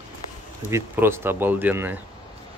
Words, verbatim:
Вид просто обалденный.